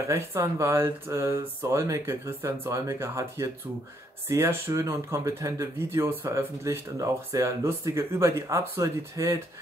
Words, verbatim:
Rechtsanwalt äh, Solmecke, Christian Solmecke, hat hierzu sehr schöne und kompetente Videos veröffentlicht und auch sehr lustige über die Absurdität